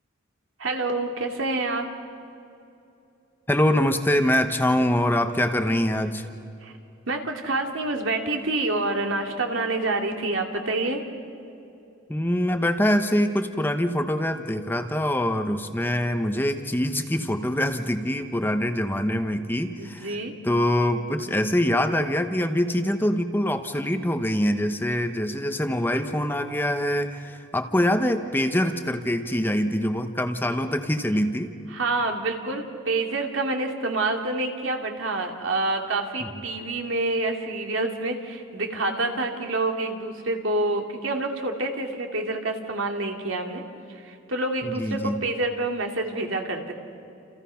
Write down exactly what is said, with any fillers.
Hello. कैसे हैं आप? हेलो, नमस्ते। मैं अच्छा हूँ। और आप क्या कर रही हैं आज? मैं कुछ खास नहीं, बस बैठी थी और नाश्ता बनाने जा रही थी। आप बताइए। हम्म, मैं बैठा ऐसे ही कुछ पुरानी फोटोग्राफ देख रहा था, और उसमें मुझे एक चीज की फोटोग्राफ्स दिखी पुराने जमाने में की। जी। तो कुछ ऐसे याद आ गया कि अब ये चीजें तो बिल्कुल ऑब्सोलीट हो गई हैं। जैसे जैसे जैसे मोबाइल फोन आ गया है। आपको याद है एक पेजर करके एक चीज आई थी जो बहुत कम सालों तक ही चली थी? हाँ बिल्कुल, पेजर का मैंने इस्तेमाल तो नहीं किया, बट हाँ अ, काफी टीवी में या सीरियल्स में दिखाता था कि लोग एक दूसरे को, क्योंकि हम लोग छोटे थे इसलिए पेजर का इस्तेमाल नहीं किया हमने। तो लोग एक जी दूसरे को जी। पेजर पे वो मैसेज भेजा करते थे।